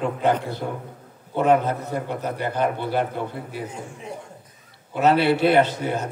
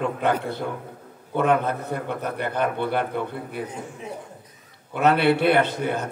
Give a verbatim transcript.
রাখতেছো, কোরআন হাদিসের কথা দেখার বোঝার তৌফিক দিয়েছে। কোরআনে এটাই আসছে।